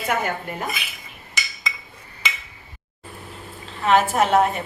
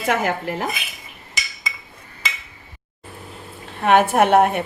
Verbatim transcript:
आहे आपल्याला. हा झाला आहे